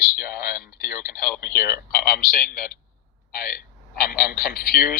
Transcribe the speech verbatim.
Yeah, and Theo can help me here. I'm saying that I, I'm, I'm confused